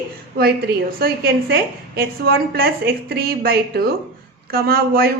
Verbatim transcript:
y three. So you can say x one plus x three by two comma y